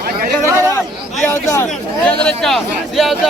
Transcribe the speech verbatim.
দুই হাজার দুই হাজার একটা দুই হাজার